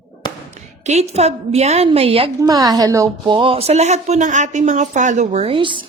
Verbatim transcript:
Kate Fabian Mayagma, hello po. Sa lahat po ng ating mga followers,